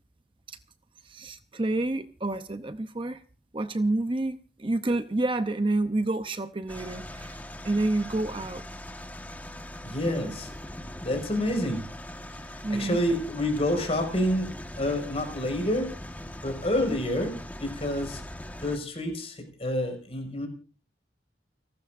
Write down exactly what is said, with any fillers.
Play. Oh, I said that before. Watch a movie. You could, yeah, and then we go shopping later, and then you go out. Yes, that's amazing. Actually, we go shopping uh, not later, but earlier because the streets uh, in, in